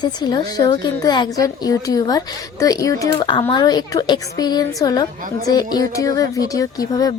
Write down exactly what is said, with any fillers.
ছিল সেও কিন্তু একজন ইউটিউবার। তো ইউটিউব আমারও একটু এক্সপিরিয়েন্স হলো যে ইউটিউবে ভিডিও কিভাবে